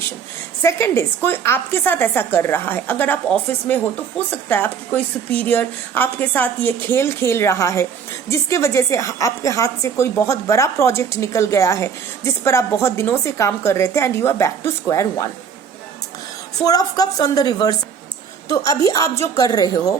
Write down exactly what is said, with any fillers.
Second is कोई आपके साथ ऐसा कर रहा है, अगर आप ऑफिस में हो तो हो सकता है आपकी कोई सुपीरियर आपके साथ ये खेल खेल रहा है जिसके वजह से आपके हाथ से कोई बहुत बड़ा प्रोजेक्ट निकल गया है जिस पर आप बहुत दिनों से काम कर रहे थे and you are back to square one. Four of cups on the reverse, तो अभी आप जो कर रहे हो